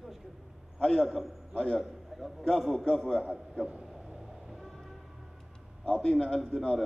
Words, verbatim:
حياك الله حياك. كفو كفو يا حاج كفو. اعطينا ألف دينار.